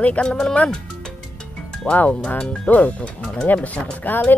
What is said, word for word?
Ikan teman-teman. Wow, mantul tuh, mananya besar sekali